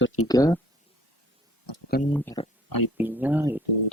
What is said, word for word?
ketiga, masukkan I P-nya yaitu